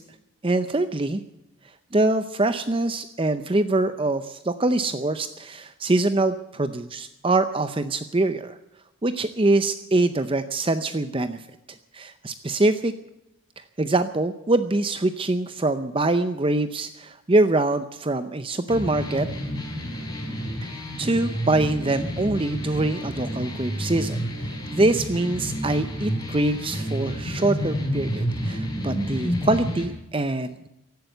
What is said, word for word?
And thirdly, the freshness and flavor of locally sourced seasonal produce are often superior, which is a direct sensory benefit. A specific example would be switching from buying grapes year round from a supermarket to buying them only during a local grape season. This means I eat grapes for shorter period, but the quality and